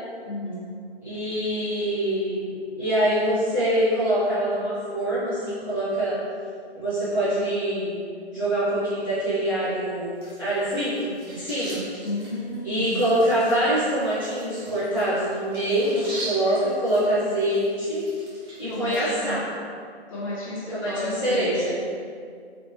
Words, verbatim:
Uhum. E e aí você coloca ela numa forma, assim, coloca você pode jogar um pouquinho daquele alho alho frito em cima e Hum. colocar vários tomatinhos cortados no meio, você coloca, coloca azeite e põe Tomatinho assar. tomatinho ce Tomatinho tomatinho cereja. cereja.